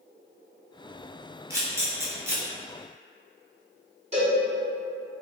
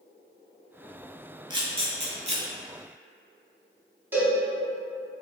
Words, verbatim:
(no speech)